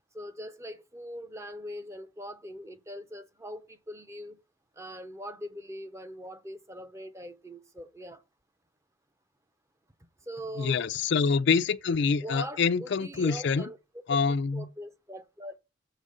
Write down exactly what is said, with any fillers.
So, just like food, language, and clothing, it tells us how people live and what they believe and what they celebrate. I think so. Yeah. So, Yes. So basically, uh, what in would be your conclusion, conclusion for um, this particular?